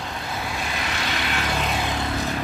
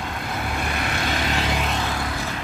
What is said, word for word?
(no speech)